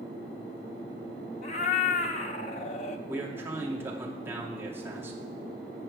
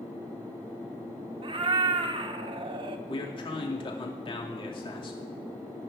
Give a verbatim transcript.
We are trying to hunt down the assassin.